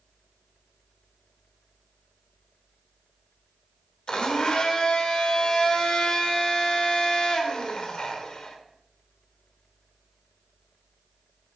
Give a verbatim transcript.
(no speech)